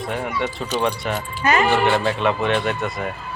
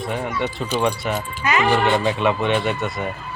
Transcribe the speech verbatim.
ছোট বাচ্চা সুন্দর করে মেখলা পরে যাইতেছে।